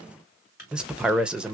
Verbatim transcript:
This papyrus is a